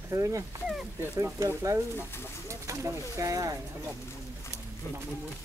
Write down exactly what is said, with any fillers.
Thứ nha, thứ chơi lấy đang cay ai